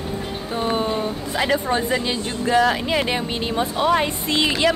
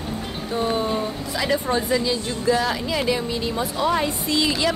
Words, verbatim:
Tuh, terus ada frozennya juga. Ini ada yang Minnie Mouse. Oh, I see. Ya,